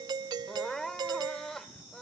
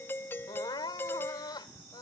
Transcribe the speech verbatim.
(no speech)